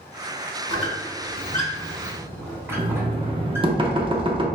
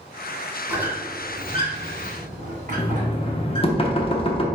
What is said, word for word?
(no speech)